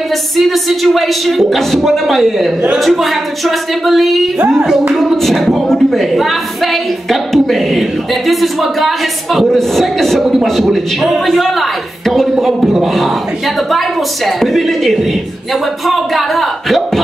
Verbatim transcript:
to see the situation, but you're going to have to trust and believe by faith that this is what God has spoken over your life. Now the Bible says that when Paul got up,